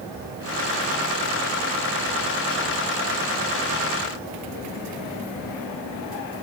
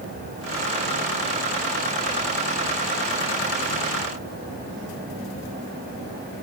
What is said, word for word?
(no speech)